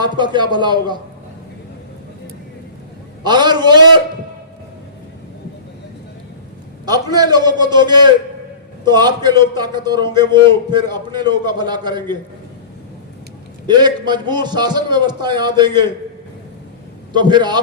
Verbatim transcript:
आपका क्या भला होगा? अगर वोट अपने लोगों को दोगे तो आपके लोग ताकतवर होंगे, वो फिर अपने लोगों का भला करेंगे। एक मजबूत शासन व्यवस्था यहां देंगे तो फिर आप